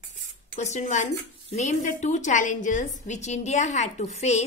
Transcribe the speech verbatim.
Question one. Name the two challenges which India had to face